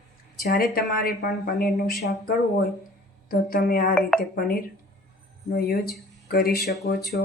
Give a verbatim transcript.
જ્યારે તમારે પણ પનીરનું શાક કરવું હોય તો તમે આ રીતે પનીરનો યુઝ કરી શકો છો।